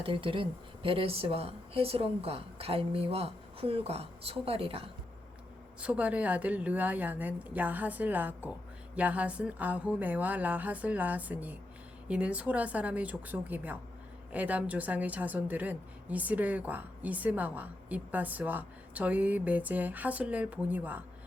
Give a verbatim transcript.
아들들은 베레스와 헤스론과 갈미와 훌과 소발이라. 소발의 아들 르아야는 야핫을 낳았고 야핫은 아후메와 라핫을 낳았으니 이는 소라 사람의 족속이며 에담 조상의 자손들은 이스라엘과 이스마와 입바스와 저희 매제 하술렐 보니와